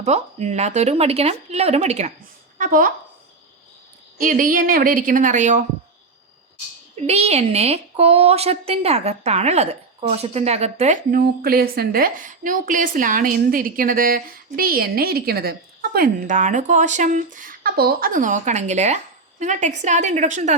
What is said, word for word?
അപ്പോൾ ഇല്ലാത്തവരും പഠിക്കണം, എല്ലാവരും പഠിക്കണം. അപ്പോൾ ഈ ഡി എൻ എ എവിടെ ഇരിക്കണമെന്ന് അറിയോ? D N A കോശത്തിൻ്റെ അകത്താണുള്ളത്. കോശത്തിൻ്റെ അകത്ത് ന്യൂക്ലിയസ് ഉണ്ട്. ന്യൂക്ലിയസിലാണ് എന്തിരിക്കണത്? ഡി എൻ എ ഇരിക്കണത്. അപ്പോൾ എന്താണ് കോശം? അപ്പോൾ അത് നോക്കണമെങ്കിൽ നിങ്ങൾ ടെക്സ്റ്റിൽ ആദ്യം ഇൻട്രൊഡക്ഷൻ